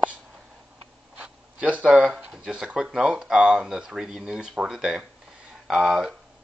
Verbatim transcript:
Just a, just a quick note on the three D news for today. Uh,